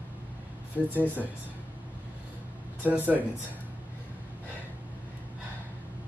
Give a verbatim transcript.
fifteen seconds. ten seconds.